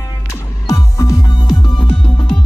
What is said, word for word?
(no speech)